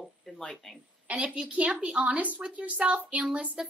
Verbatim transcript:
enlightening. And if you can't be honest with yourself, enlist a